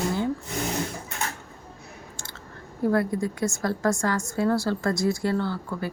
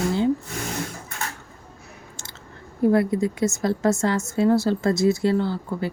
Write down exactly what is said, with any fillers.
ಇವಾಗ ಇದಕ್ಕೆ ಸ್ವಲ್ಪ ಸಾಸಿವೆನೂ ಸ್ವಲ್ಪ ಜೀರಿಗೆನೂ ಹಾಕ್ಕೋಬೇಕು.